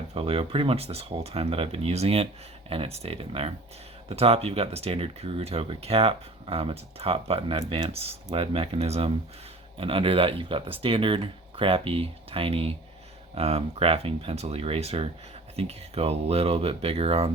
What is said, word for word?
Folio pretty much this whole time that I've been using it, and it stayed in there. The top, you've got the standard Kurutoga cap. Um, it's a top button advanced L E D mechanism, and under that you've got the standard crappy tiny um, graphing pencil eraser. I think you could go a little bit bigger on